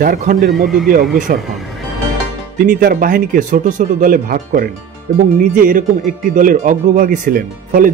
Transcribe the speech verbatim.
ঝাড়খণ্ডের মধ্য দিয়ে অগ্রসর হন। তিনি তার বাহিনীকে ছোট ছোট দলে ভাগ করেন এবং নিজে এরকম একটি দলের অগ্রভাগে ছিলেন। ফলে